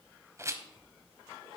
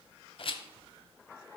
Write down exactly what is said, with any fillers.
(no speech)